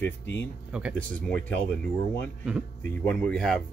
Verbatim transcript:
fifteen. Okay. This is Moitel, the newer one. Mm-hmm. The one we have